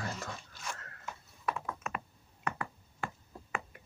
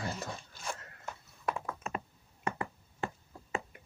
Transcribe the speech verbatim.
Ito.